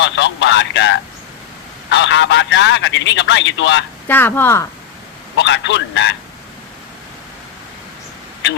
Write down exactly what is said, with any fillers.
สองบาทก็เอาห้าบาทซะก็จะมีกำไรกี่ตัวจ้าพ่อบ่ขาดทุนนะ